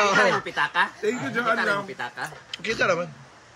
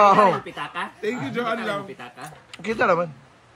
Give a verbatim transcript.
Pitaka? Thank you, Johan lang. Pitaka? Kita naman.